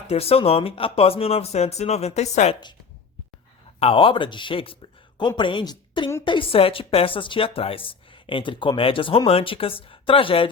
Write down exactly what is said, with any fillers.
ter seu nome após mil novecentos e noventa e sete. A obra de Shakespeare compreende trinta e sete peças teatrais, entre comédias românticas, tragédias